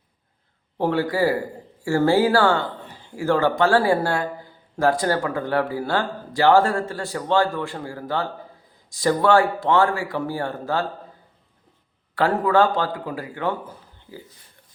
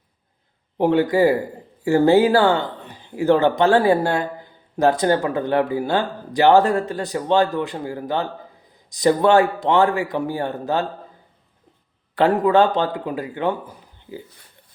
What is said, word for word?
உங்களுக்கு இது மெயினாக இதோட பலன் என்ன இந்த அர்ச்சனை பண்ணுறதுல அப்படின்னா, ஜாதகத்தில் செவ்வாய் தோஷம் இருந்தால், செவ்வாய் பார்வை கம்மியாக இருந்தால், கண்கூடாக பார்த்து கொண்டிருக்கிறோம்,